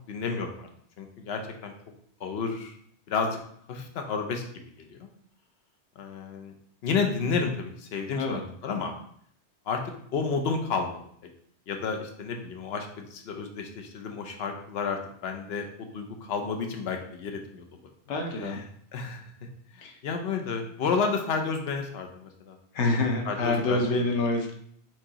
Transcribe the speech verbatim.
dinlemiyorum artık. Çünkü gerçekten çok ağır, birazcık hafiften arabesk gibi geliyor. Eee, yine dinlerim tabii ki, sevdiğim Evet. sanatçılar ama artık o modum kalmadı pek. Ya da, işte, ne bileyim, o aşk acısıyla özdeşleştirdiğim o şarkılar artık bende o duygu kalmadığı için belki de yer etmiyor da olabilir. Belki de. Ya, böyle. Bu aralar da Ferdi Özbeğen'e sardım mesela. Ferdi Ferdi Özbeğen. Özbeğen'in o es